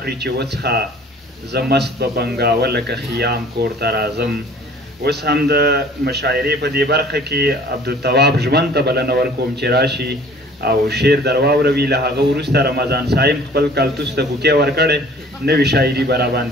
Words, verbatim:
چې وڅخه زه مست به بنګاوه لکه خیام کور ته راځم. اوس هم د مشاعرې په دې برخه کې عبدالتواب ژوند ته بلنه ورکوم چې راشي او شعر در واوروي. له هغه وروسته رمضان صاحب خپل کلتوس ته بوکې ورکړی، نوې شاعري به راباندې